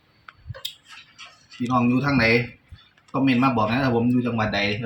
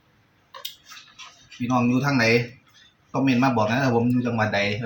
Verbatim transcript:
พี่น้องอยู่ทางไหนคอมเมนต์มาบอกนะครับผมอยู่จังหวัดใด